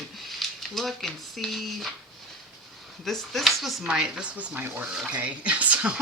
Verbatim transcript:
look and see. This this was my this was my order, okay? So